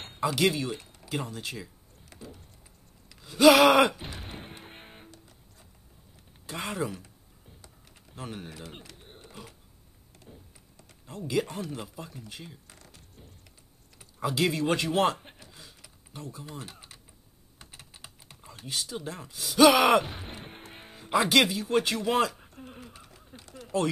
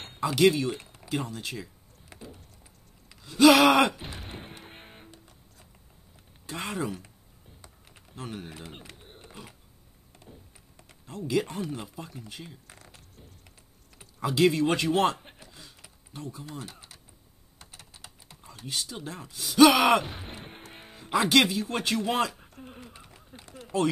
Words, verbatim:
I'll give you it. Get on the chair. Ah! Got him. No, no, no, no. No, get on the fucking chair. I'll give you what you want. No, come on. Oh, you still down. Ah! I'll give you what you want.